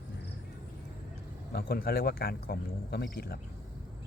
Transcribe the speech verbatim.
บางคนเขาเรียกว่าการกล่อมงูก็ไม่ผิดหรอก